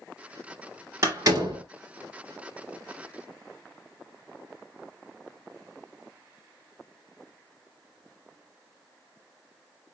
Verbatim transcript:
(no speech)